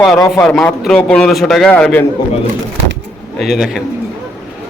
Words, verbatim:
Offer offer মাত্র পনেরোশো টাকা আরবিয়ান কোকাল। এই যে দেখেন